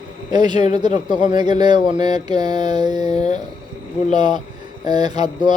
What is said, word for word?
এই শরীরেতে রক্ত কমে গেলে অনেক গুলা খাদ্য